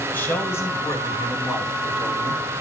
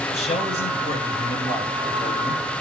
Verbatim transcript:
The show isn't working in the market, Napoleon.